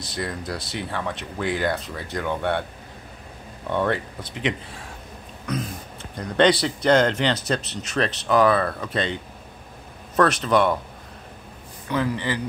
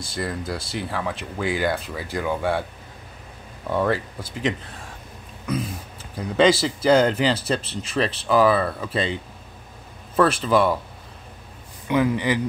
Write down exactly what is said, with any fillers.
and uh, seeing how much it weighed after I did all that. Alright, let's begin. And the basic uh, advanced tips and tricks are, okay, first of all, when and